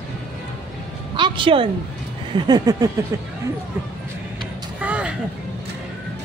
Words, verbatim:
Action!